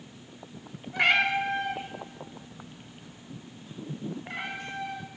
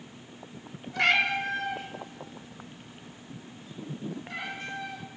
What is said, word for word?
(no speech)